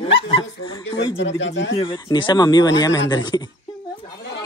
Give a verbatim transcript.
निशा mummy बनी है महेंद्र की।